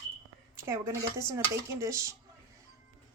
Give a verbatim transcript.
Okay, we're going to get this in a baking dish.